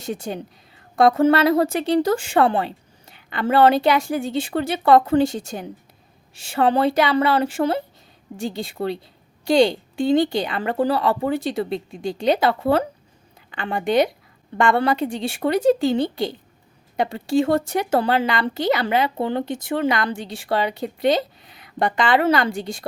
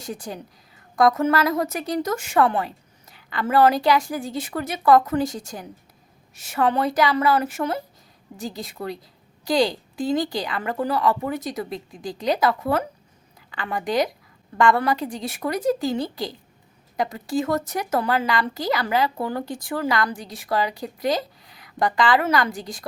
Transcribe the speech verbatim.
এসেছেন। কখন মানে হচ্ছে কিন্তু সময়। আমরা অনেকে আসলে জিজ্ঞেস করি যে কখন এসেছেন, সময়টা আমরা অনেক সময় জিজ্ঞেস করি। কে, তিনি কে, আমরা কোনো অপরিচিত ব্যক্তি দেখলে তখন আমাদের বাবা মাকে জিজ্ঞেস করি যে তিনি কে। তারপর কি হচ্ছে, তোমার নাম কি, আমরা কোনো কিছুর নাম জিজ্ঞেস করার ক্ষেত্রে বা কারো নাম জিজ্ঞেস